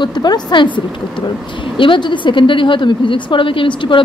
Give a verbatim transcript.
করতে পারো, science select করতে পারো। এবার যদি সেকেন্ডারি হয় তুমি ফিজিক্স পড়াবে, কেমিস্ট্রি পড়াবে,